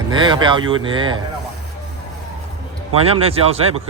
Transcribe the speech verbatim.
เนี่ยเขาไปเอาอยู่เนี่ยหัวย่ำได้สิเอาใส่บะเขือ